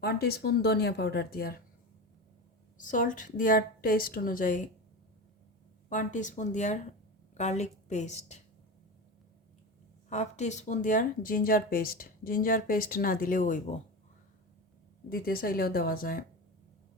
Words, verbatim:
One teaspoon ধনিয়া powder দিয়ার, salt দিয়ার টেস্ট অনুযায়ী, ওয়ান টিস্পুন দিয়ার গার্লিক পেস্ট, হাফ টিস্পুন দিয়ার জিঞ্জার পেস্ট, জিঞ্জার পেস্ট না দিলেও হইব, দিতে চাইলেও দেওয়া যায়।